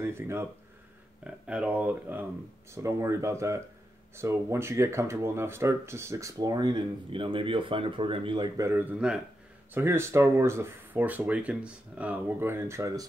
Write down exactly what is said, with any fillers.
anything up at all, um, so don't worry about that. So once you get comfortable enough, start just exploring, and you know, maybe you'll find a program you like better than that. So here's Star Wars The Force Awakens. Uh, we'll go ahead and try this